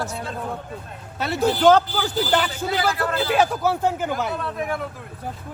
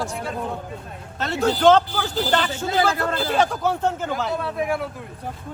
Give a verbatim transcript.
তাহলে তুই জব করছিস, তুই ডাক শুনি এত কনসার্ন কেন ভাই?